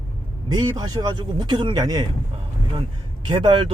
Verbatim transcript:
매입하셔가지고 묵혀두는 게 아니에요. 어, 이런 개발도